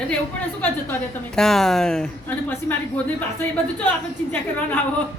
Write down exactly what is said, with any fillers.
એવું પણ શું કામ જતો રે તમે અને પછી મારી ગોદની પાસે એ બધું ચો આપણે ચિંતા કરવાના આવો